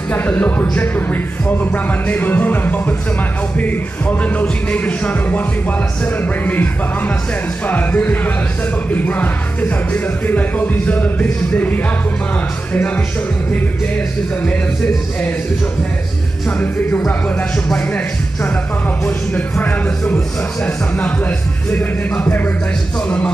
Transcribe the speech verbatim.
Got the low trajectory all around my neighborhood. I'm bumping to my L P. All the nosy neighbors trying to watch me while I celebrate me, but I'm not satisfied. Really gotta step up the grind, cause I really feel like all these other bitches, they be out for mine. And I be struggling to pay for gas, cause I made up sis ass. Bitch, your past. Trying to figure out what I should write next. Trying to find my voice in the crowd that's filled with success. I'm not blessed. Living in my paradise, it's all on my